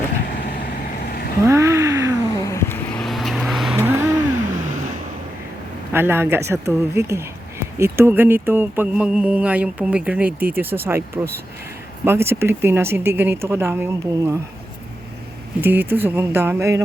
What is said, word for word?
Wow! Wow! Alaga sa tubig eh. Ito ganito pag magmunga yung pomegranate dito sa Cyprus. Bakit sa Pilipinas hindi ganito kadami yung bunga? Dito sobrang dami. Ayun.